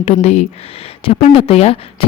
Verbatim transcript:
ఉంటుంది. చెప్పండి అత్తయ్య,